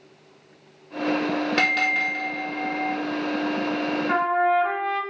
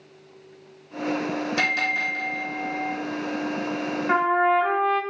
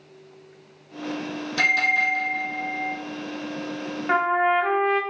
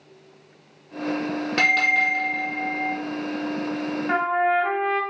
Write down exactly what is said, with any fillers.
(no speech)